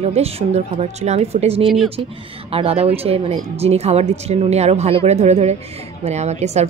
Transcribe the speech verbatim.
বেশ সুন্দর খাবার ছিল। আমি ফুটেজ নিয়ে নিয়েছি আর দাদা বলছে মানে যিনি খাবার দিচ্ছিলেন উনি আরও ভালো করে ধরে ধরে মানে আমাকে সার্ভ